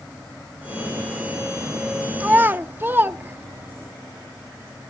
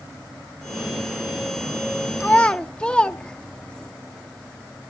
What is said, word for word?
Pig.